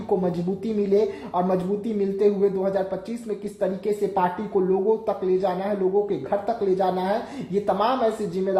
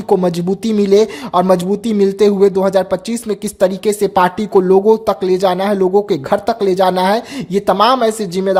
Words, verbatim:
को मजबूती मिले और मजबूती मिलते हुए दो हज़ार पच्चीस में किस तरीके से पार्टी को लोगों तक ले जाना है, लोगों के घर तक ले जाना है, ये तमाम ऐसे जिम्मेदार